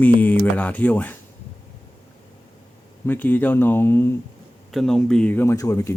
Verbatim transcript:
มีเวลาเที่ยวเมื่อกี้เจ้าน้องเจ้าน้องบีก็มาชวนไปกิน